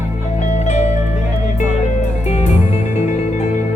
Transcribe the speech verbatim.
(no speech)